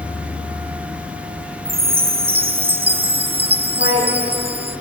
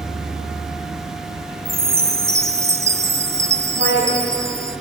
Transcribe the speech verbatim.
Wait.